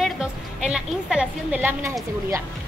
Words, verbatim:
en la instalación de láminas de seguridad.